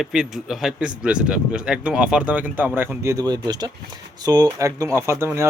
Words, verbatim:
High piece dress, এটা একদম offer দামে কিন্তু আমরা এখন দিয়ে দেবো এই ড্রেসটা। সো একদম অফার দামে নেওয়ার